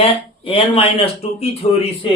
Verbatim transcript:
N minus two की theory से